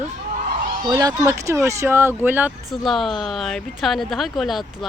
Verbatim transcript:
Gol atmak için Roş'a gol attılar. Bir tane daha gol attılar.